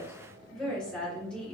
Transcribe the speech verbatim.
Very sad indeed.